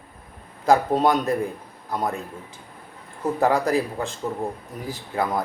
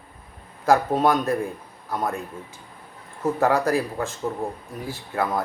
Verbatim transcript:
তার প্রমাণ দেবে আমার এই বইটি। খুব তাড়াতাড়ি প্রকাশ করব ইংলিশ গ্রামার